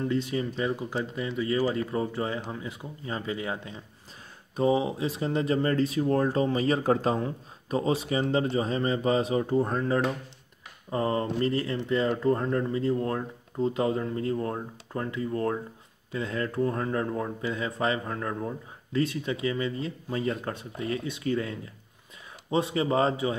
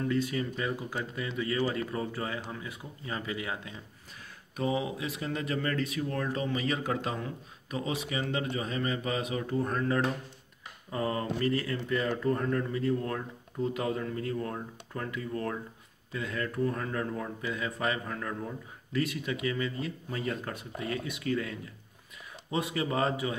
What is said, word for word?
DC ampere को करते हैं तो ये वाली प्रोब जो है हम इसको यहाँ पे ले आते हैं। तो इसके अंदर जब मैं डीसी वोल्ट मेजर करता हूँ तो उसके अंदर जो है मेरे पास two hundred milli ampere, two hundred milli volt, two thousand milli volt, twenty volt, फिर है टू हंड्रेड वोल्ट, फिर है फाइव हंड्रेड वोल्ट, डीसी तक ये मेरे लिए मेजर कर सकते हैं। ये इसकी रेंज है। उसके बाद जो है